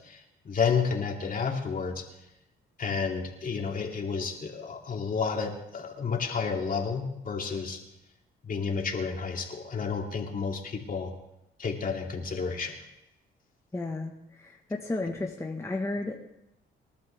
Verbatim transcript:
then connected afterwards, and you know, it, it was a lot of a much higher level versus being immature in high school. And I don't think most people take that in consideration. Yeah, that's so interesting. I heard